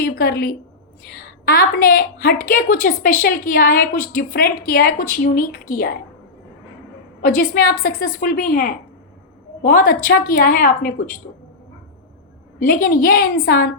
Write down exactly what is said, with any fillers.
Achieve कर ली, आपने हटके कुछ स्पेशल किया है, कुछ डिफरेंट किया है, कुछ यूनिक किया है और जिसमें आप सक्सेसफुल भी हैं, बहुत अच्छा किया है आपने कुछ तो। लेकिन ये इंसान